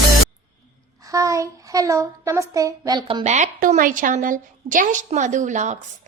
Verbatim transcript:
Hi, hello, నమస్తే, welcome back to my channel just Madhu vlogs.